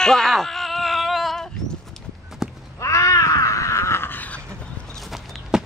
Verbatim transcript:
Ah! Ah!